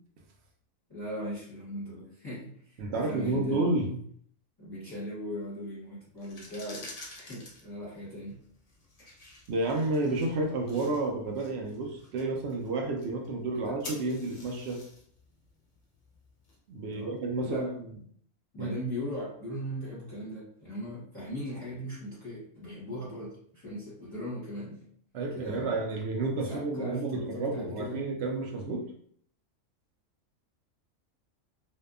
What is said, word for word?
لا لا ماليش في الهرمون دول. انت عارف الهنود دول بيتشقلبوا ويقعدوا يموتوا في بعض بتاع. لا لا حاجة تانية. ده يا عم بشوف حاجات افوره وغباء، يعني بص تلاقي مثلا الواحد بينط من الدور العاشر ينزل يتمشى بواحد مثلا. لا وبعدين بيقولوا بيقولوا إنهم بيحبوا الكلام ده، يعني هما فاهمين الحاجات دي مش منطقية وبيحبوها برضه، مش فاهم ازاي بيضربوا كمان. ايوه يا جدع، يعني الهنود نفسهم ساعات عارف هم انت بيتفرجوا بتعدي وعارفين كده. الكلام ده مش مظبوط.